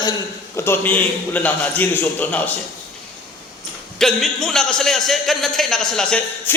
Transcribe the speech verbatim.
ก็ตัวมีอุลนานาจีลุจมตัวน่าเสียกันมิดมูนักเสลาเสกันนัทไทยนักเสลาเส